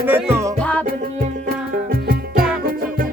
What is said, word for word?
ভাবনি না কেন চোখের